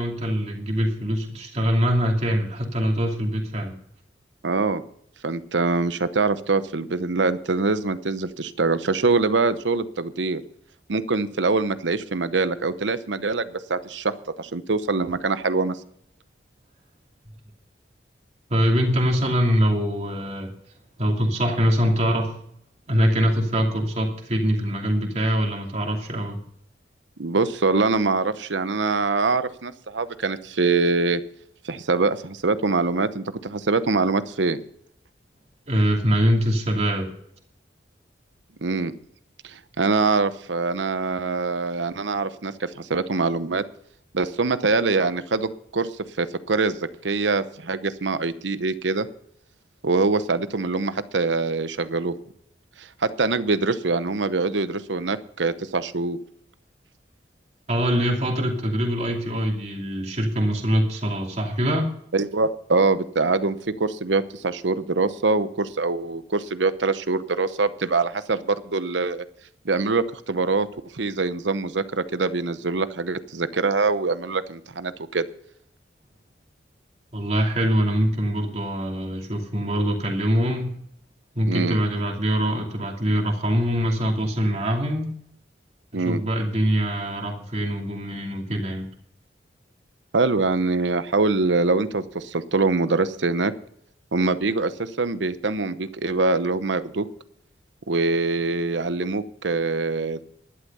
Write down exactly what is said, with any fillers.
انت اللي تجيب الفلوس وتشتغل مهما هتعمل حتى لو تقعد في البيت فعلا. اه، فانت مش هتعرف تقعد في البيت، لا انت لازم تنزل تشتغل. فشغل بقى شغل التقدير، ممكن في الاول ما تلاقيش في مجالك او تلاقي في مجالك بس هتشحطط عشان توصل لمكانة حلوة مثلا. طيب انت مثلا لو لو تنصحني مثلا تعرف أماكن آخد فيها كورسات تفيدني في المجال بتاعي ولا ما تعرفش أوي؟ بص والله انا ما اعرفش، يعني انا اعرف ناس صحابي كانت في في حسابات في حسابات ومعلومات. انت كنت في حسابات ومعلومات في آه، في مدينة السادات. امم انا اعرف انا يعني انا اعرف ناس كانت في حسابات ومعلومات، بس هم تهيألي يعني خدوا كورس في في القرية الذكية في حاجة اسمها اي تي اي كده، وهو ساعدتهم اللي هم حتى يشغلوه. حتى هناك بيدرسوا، يعني هم بيقعدوا يدرسوا هناك تسع شهور. اه، اللي هي فترة تدريب الاي تي اي دي الشركة المصرية للاتصالات، صح كده؟ ايوه، اه بتقعدهم في كورس بيقعد تسع شهور دراسة، وكورس او كورس بيقعد ثلاث شهور دراسة، بتبقى على حسب برضو ال... بيعملوا لك اختبارات، وفي زي نظام مذاكرة كده بينزلوا لك حاجات تذاكرها ويعملوا لك امتحانات وكده. والله حلو، أنا ممكن برضو أشوفهم برضو أكلمهم. ممكن تبقى امم تبعت لي ر- تبعت لي رقمهم مثلا أتواصل معاهم، أشوف امم بقى الدنيا راح فين وجم منين وكده يعني. حلو، يعني حاول لو انت توصلت لهم ودرست هناك، هما بيجوا اساسا بيهتموا بيك ايه بقى، اللي هما ياخدوك ويعلموك، آه،